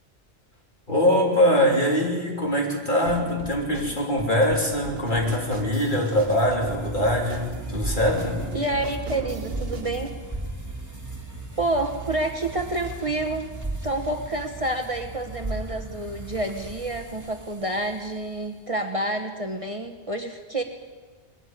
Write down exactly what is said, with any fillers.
Opa, e aí, como é que tu tá? Quanto tempo que a gente não conversa? Como é que tá a família, o trabalho, a faculdade? Tudo certo? E aí, querido, tudo bem? Pô, por aqui tá tranquilo. Tô um pouco cansada aí com as demandas do dia a dia, com faculdade, trabalho também. Hoje fiquei.